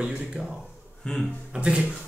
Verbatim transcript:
you to go. Hmm. I'm thinking,